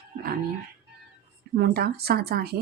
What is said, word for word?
आणि मोठा साचा आहे.